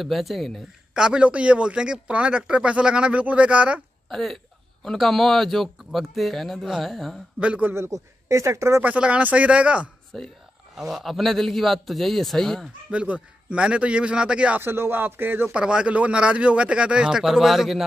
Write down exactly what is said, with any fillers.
बेचेंगे नहीं। काफी लोग तो ये बोलते हैं कि पुराने ट्रैक्टर पे पैसा लगाना बिल्कुल बेकार है। अरे उनका मोह जो वक्ती कहने दुआ है। हाँ बिल्कुल बिल्कुल। इस ट्रैक्टर पे पैसा लगाना सही रहेगा? सही, अब अपने दिल की बात तो यही है, सही हाँ। है बिल्कुल। मैंने तो ये भी सुना था कि आपसे लोग, आपके जो परिवार के लोग नाराज भी हो गए थे, कहते हैं इस ट्रैक्टर को